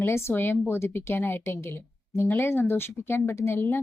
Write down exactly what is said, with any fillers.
നിങ്ങളെ സ്വയം ബോധിപ്പിക്കാനായിട്ടെങ്കിലും നിങ്ങളെ സന്തോഷിപ്പിക്കാൻ പറ്റുന്ന എല്ലാ